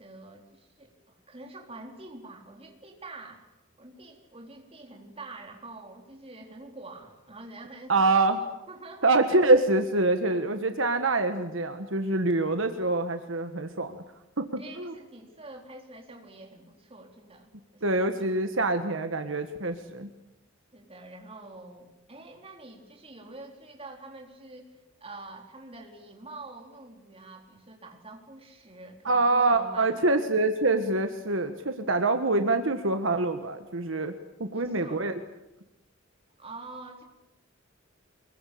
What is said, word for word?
的是可能是环境吧，我觉得地大，我地我觉得地很大，然后就是很广，然后人很啊少。啊，确实是，确实，我觉得加拿大也是这样，就是旅游的时候还是很爽的。对，就是景色拍出来效果也很不错，真的，就对，尤其是是夏天，感觉确实。是的。然后，哎，那你就是有没有注意到他们就是呃他们的礼貌用语啊，比如说打招呼时可能会说 啊，呃确 “my”，实确实是，确实打招呼我一般就说 hello 吧，就是我估计美国也哦，就